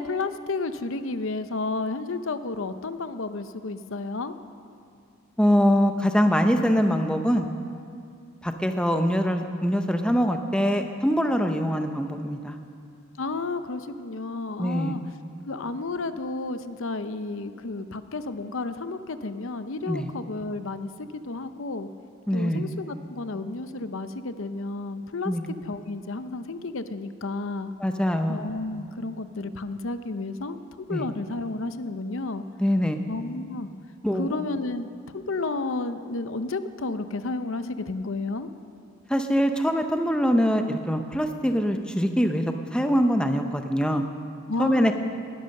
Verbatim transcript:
플라스틱을 줄이기 위해서 현실적으로 어떤 방법을 쓰고 있어요? 어 가장 많이 쓰는 방법은 밖에서 음료를 음료수를 사 먹을 때 텀블러를 이용하는 방법입니다. 아 그러시군요. 아 네. 그 아무래도 진짜 이 그 밖에서 뭔가를 사 먹게 되면 일회용 네. 컵을 많이 쓰기도 하고 또 네. 생수 같은 거나 음료수를 마시게 되면 네. 플라스틱 병이 이제 항상 생기게 되니까 어 맞아요. 그런 것들을 방지하기 위해서 네. 텀블러를 사용을 하시는군요. 어 네네. 뭐 그러면은 텀블러는 언제부터 그렇게 사용을 하시게 된 거예요? 사실 처음에 텀블러는 이렇게 막 플라스틱을 줄이기 위해서 사용한 건 아니었거든요. 처음에는 아.